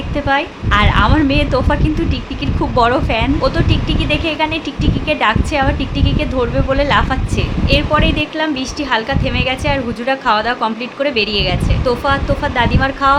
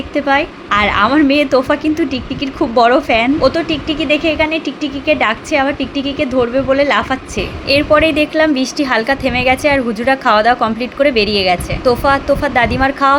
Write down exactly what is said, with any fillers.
দেখতে পাই। আর আমার মেয়ে তোফা কিন্তু টিকটিকির খুব বড় ফ্যান। ও তো টিকটিকি দেখে এখানে টিকটিকিকে ডাকছে, আবার টিকটিকিকে ধরবে বলে লাফাচ্ছে। এরপরেই দেখলাম বৃষ্টি হালকা থেমে গেছে আর হুজুরা খাওয়া দাওয়া কমপ্লিট করে বেরিয়ে গেছে। তোফা তোফার দাদিমার খাওয়া